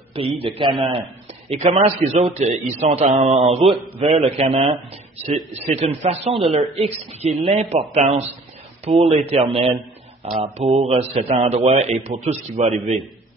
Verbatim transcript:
pays de Canaan. Et comment est-ce qu'ils autres, ils sont en, en route vers le Canaan? C'est, c'est une façon de leur expliquer l'importance pour l'Éternel, euh, pour cet endroit et pour tout ce qui va arriver.